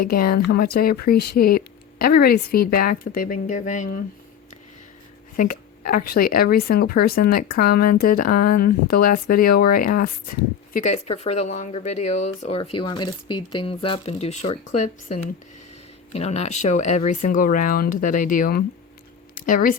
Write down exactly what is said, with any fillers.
again how much I appreciate everybody's feedback that they've been giving. I think actually every single person that commented on the last video where I asked if you guys prefer the longer videos or if you want me to speed things up and do short clips and, you know, not show every single round that I do. Every